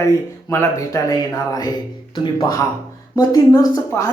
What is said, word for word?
मला भेटायला येणार आहे, तुम्ही पहा. मग ती नर्स पाहत